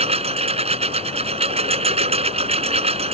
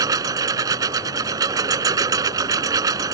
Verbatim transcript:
(no speech)